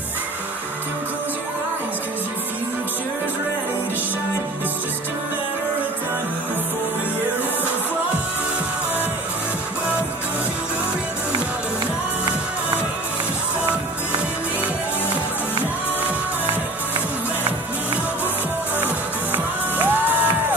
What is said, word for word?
(no speech)